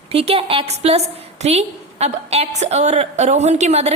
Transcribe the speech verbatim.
ठीक है, x plus three. अब x और रोहन की मदर